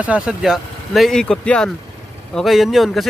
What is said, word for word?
sasadya, naiikot yan. Okay, yan yun. Kasi